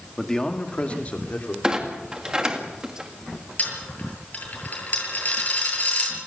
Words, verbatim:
But the omnipresence of heterodoxy